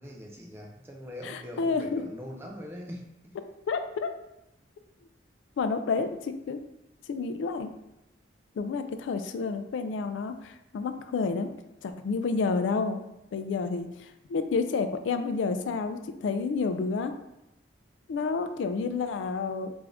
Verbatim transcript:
Ê, nhà chị nhà chân leo kia cũng phải kiểu nôn lắm rồi đấy. Mà lúc đấy chị cứ chị nghĩ lại, đúng là cái thời xưa nó quen nhau, nó nó mắc cười lắm, chẳng như bây giờ đâu. Bây giờ thì biết giới trẻ của em bây giờ sao, chị thấy nhiều đứa nó kiểu như là